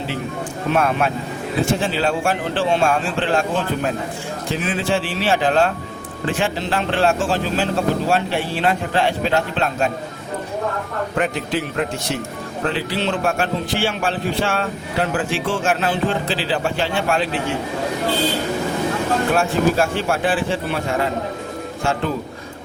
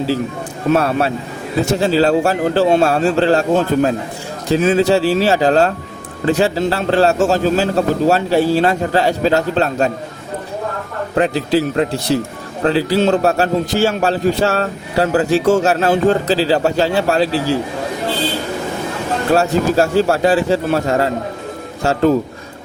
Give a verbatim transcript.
pemahaman. Riset yang dilakukan untuk memahami perilaku konsumen. Jenis riset ini adalah riset tentang perilaku konsumen, kebutuhan, keinginan, serta ekspektasi pelanggan. Predicting, prediksi. Predicting merupakan fungsi yang paling susah dan berisiko karena unsur ketidakpastiannya paling tinggi. Klasifikasi pada riset pemasaran. satu.